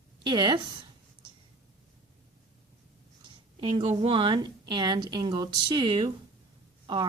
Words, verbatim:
if angle one and angle two